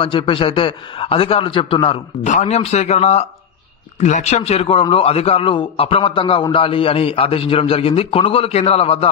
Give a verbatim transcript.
అని చెప్పేసి అయితే అధికారులు చెప్తున్నారు. ధాన్యం సేకరణ లక్ష్యం చేరుకోవడంలో అధికారులు అప్రమత్తంగా ఉండాలి అని ఆదేశించడం జరిగింది. కొనుగోలు కేంద్రాల వద్ద